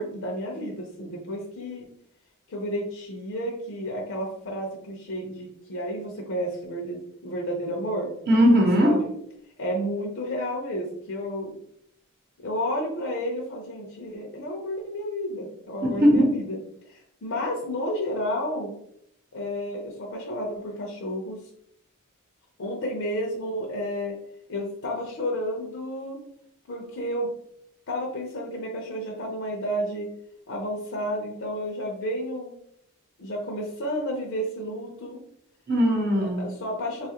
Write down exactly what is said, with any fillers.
da minha vida, assim, depois que, que eu virei tia, que aquela frase clichê de que aí você conhece o verde- o verdadeiro amor, Uhum. sabe? É muito real mesmo, que eu, eu olho pra ele e eu falo, gente, ele é o amor da minha vida, é o amor da minha vida. Mas, no geral, é, eu sou apaixonada por cachorros. Ontem mesmo, é, eu estava chorando porque eu estava pensando que a minha cachorra já está numa idade avançada, então eu já venho, já começando a viver esse luto. Hum. Sou apaixonada.